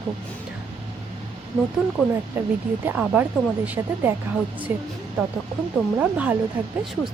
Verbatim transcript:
নতুন কোনো একটা ভিডিওতে আবার তোমাদের সাথে দেখা হচ্ছে। ততক্ষণ তোমরা ভালো থাকবে, সুস্থ